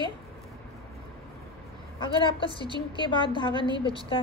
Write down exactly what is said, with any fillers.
अगर आपका स्टिचिंग के बाद धागा नहीं बचता